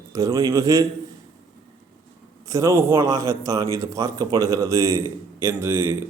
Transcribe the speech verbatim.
பெருமை மிகு திறவுகோலாகத்தான் இது பார்க்கப்படுகிறது என்று